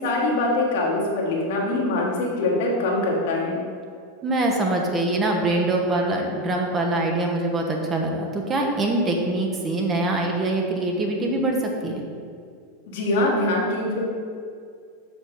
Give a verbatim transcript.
सारी बातें कागज पर लिखना भी मानसिक क्लटर कम करता है। मैं समझ गई, ये ना ब्रेन डोप वाला ड्रम्प वाला आइडिया मुझे बहुत अच्छा लगा। तो क्या इन टेक्निक से नया आइडिया या क्रिएटिविटी भी बढ़ सकती है? जी हाँ, ध्यान केंद्रित